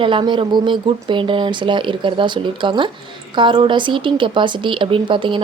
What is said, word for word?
எல்லாமே ரொம்பவுமே குட் மெயின்டெனன்ஸில் இருக்கிறதா சொல்லியிருக்காங்க. காரோட சீட்டிங் கெப்பாசிட்டி அப்படின்னு பார்த்தீங்கன்னா